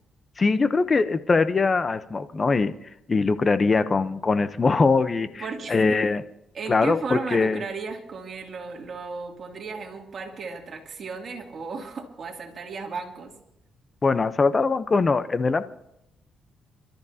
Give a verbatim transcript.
Sí, yo creo que traería a Smoke, ¿no? Y, y lucraría con, con Smoke y Porque, eh, ¿en qué claro, forma porque lucrarías con él? ¿Lo, lo pondrías en un parque de atracciones o, o asaltarías bancos? bueno, asaltar bancos no, en el